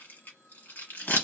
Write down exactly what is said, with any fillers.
(no speech)